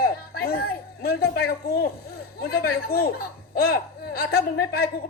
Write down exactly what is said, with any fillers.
มึงมึงต้องไปกับกูมึงต้องไปกับกูเอออ่ะถ้ามึงไม่ไปกูก็